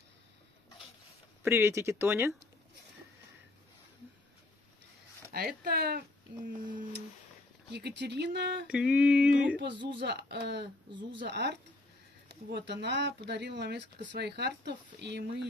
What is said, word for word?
Приветики, Тоня. А это Екатерина, группа Зуза, э, Зуза Арт. Вот, она подарила нам несколько своих артов, и мы